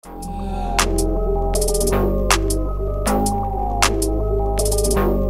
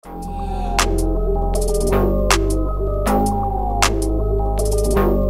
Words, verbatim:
(no speech)